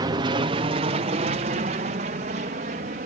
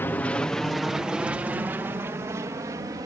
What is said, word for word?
(no speech)